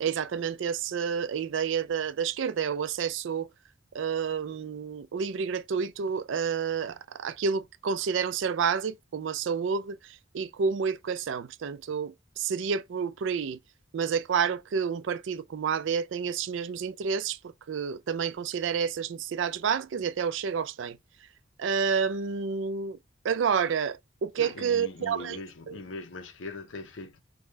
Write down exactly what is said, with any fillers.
é exatamente essa a ideia da, da esquerda, é o acesso um, livre e gratuito uh, àquilo que consideram ser básico, como a saúde e como a educação. Portanto, seria por, por aí. Mas é claro que um partido como a A D tem esses mesmos interesses, porque também considera essas necessidades básicas e até o Chega os tem. Um, agora, o que é que... E, realmente... e, mesmo, e mesmo a esquerda tem feito